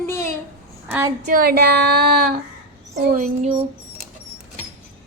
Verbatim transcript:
അച്ചോടാ ഒഞ്ഞു